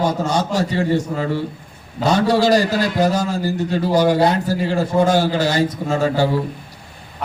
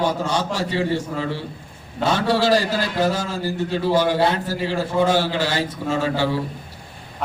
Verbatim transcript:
అతను ఆత్మహత్య చేసుకున్నాడు. దాంట్లో కూడా ఇతనే ప్రధాన నిందితుడు. వాళ్ళ ల్యాండ్స్ అన్ని కూడా చూడగా ఇక్కడ రాయించుకున్నాడు అంటారు.